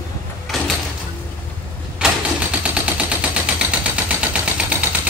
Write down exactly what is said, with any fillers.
(no speech)